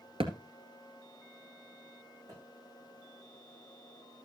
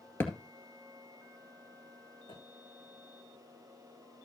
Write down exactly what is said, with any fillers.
(no speech)